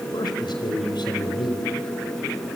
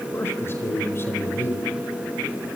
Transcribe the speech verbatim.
First exclusion, Senator Lee.